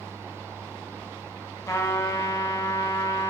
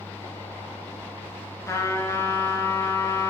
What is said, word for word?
(no speech)